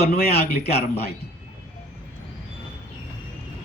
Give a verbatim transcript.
ಅನ್ವಯ ಆಗಲಿಕ್ಕೆ ಆರಂಭ ಆಯಿತು.